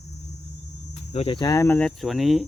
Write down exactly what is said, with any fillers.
โดยจะใช้เมล็ดส่วนนี้